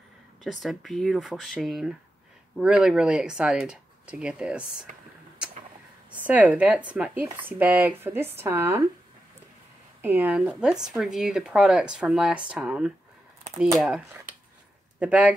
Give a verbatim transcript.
Just a beautiful sheen. Really, really excited to get this. So that's my Ipsy bag for this time. And let's review the products from last time. The uh, the bag